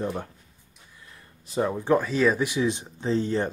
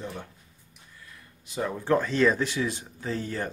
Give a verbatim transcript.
the other. So we've got here, this is the, uh,